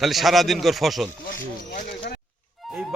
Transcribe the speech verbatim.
তাহলে সারাদিন কর ফসল।